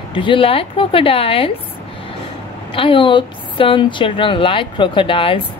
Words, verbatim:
Do you like crocodiles? I hope some children like crocodiles